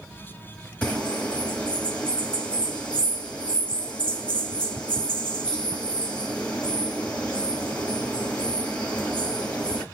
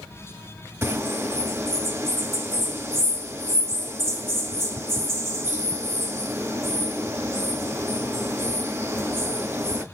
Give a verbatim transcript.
(no speech)